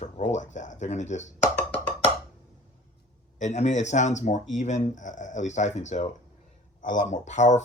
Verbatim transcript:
roll like that. They're going to just, and I mean, it sounds more even, uh, at least I think so, a lot more powerful.